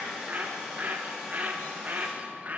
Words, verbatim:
(no speech)